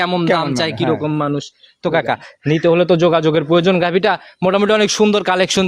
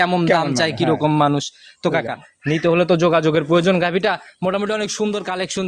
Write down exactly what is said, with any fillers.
কেমন দাম চাই, কিরকম মানুষ। তো কাকা নিতে হলে তো যোগাযোগের প্রয়োজন। গাভিটা মোটামুটি অনেক সুন্দর কালেকশন